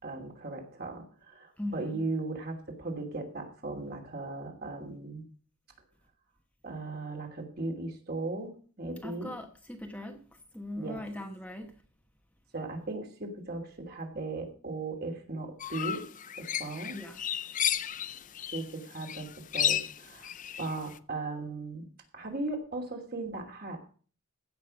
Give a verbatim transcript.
um, corrector, mm-hmm. but you would have to probably get that from like a um, uh, like a beauty store, maybe. I've got Superdrugs right yes. down the road. So I think Superdrug should have it, or if not, Boots as well. Yeah. Boots has had both of those. But um, have you also seen that hat